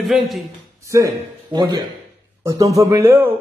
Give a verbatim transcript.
vinte. Sim. Onde? Eu estou familiar.